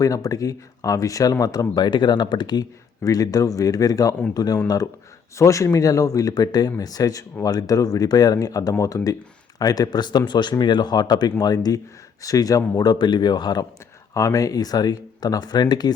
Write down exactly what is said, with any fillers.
పోయినప్పటికీ ఆ విషయాలు మాత్రం బయటకు రానప్పటికీ వీళ్ళిద్దరూ వేర్వేరుగా ఉంటూనే ఉన్నారు. సోషల్ మీడియాలో వీళ్ళు పెట్టే మెసేజ్ వాళ్ళిద్దరూ విడిపోయారని అర్థమవుతుంది. అయితే ప్రస్తుతం సోషల్ మీడియాలో హాట్ టాపిక్ మారింది శ్రీజ మూడో పెళ్లి వ్యవహారం. ఆమె ఈసారి తన ఫ్రెండ్కి